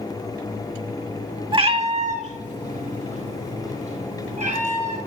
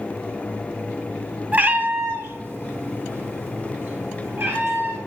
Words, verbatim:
(no speech)